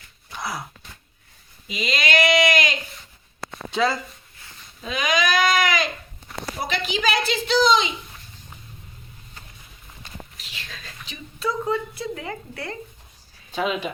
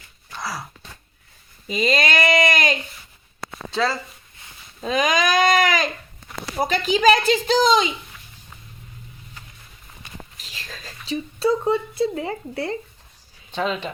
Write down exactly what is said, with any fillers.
এই চল। এই ওকে কি পেয়েছিস তুই? জুতো খুঁজছে, দেখ দেখ। চল এটা